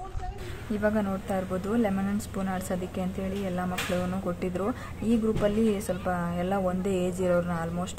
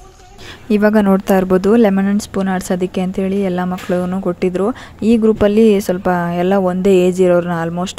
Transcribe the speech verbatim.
ಇವಾಗ ನೋಡ್ತಾ ಇರ್ಬೋದು ಲೆಮನ್ ಆ್ಯಂಡ್ ಸ್ಪೂನ್ ಆಡ್ಸೋದಕ್ಕೆ ಅಂತೇಳಿ ಎಲ್ಲ ಮಕ್ಕಳೂ ಕೊಟ್ಟಿದ್ರು. ಈ ಗ್ರೂಪಲ್ಲಿ ಸ್ವಲ್ಪ ಎಲ್ಲ ಒಂದೇ ಏಜ್ ಇರೋರನ್ನ ಆಲ್ಮೋಸ್ಟ್